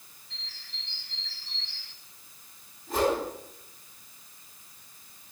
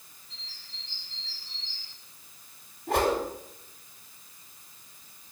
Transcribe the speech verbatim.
(no speech)